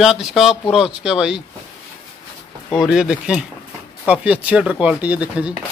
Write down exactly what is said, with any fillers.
इसका पूरा हो चुका है भाई। और ये देखें काफ़ी अच्छी अटर क्वालिटी है, देखें जी।